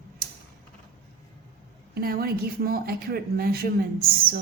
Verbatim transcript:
and I want to give more accurate measurements. So